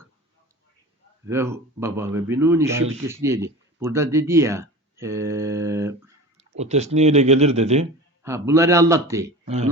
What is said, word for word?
Ve baba ve binuni yani, şibh tesniyedi. Burada dedi ya e, o tesniye ile gelir dedi. Ha bunları anlattı. Evet.